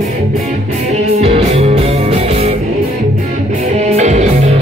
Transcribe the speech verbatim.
(no speech)